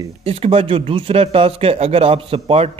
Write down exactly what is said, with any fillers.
इसके बाद जो दूसरा टास्क है, अगर आप स्पॉट